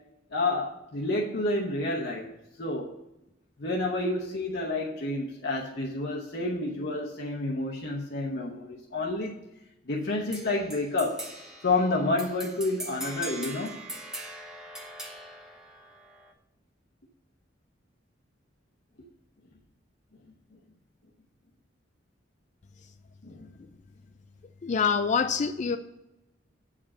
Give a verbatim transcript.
uh, relate to the in real life. So whenever you see the like dreams as visuals, same visuals, same emotions, same memories. Only difference is like wake up from the one world to in another. You know. Yeah, what's your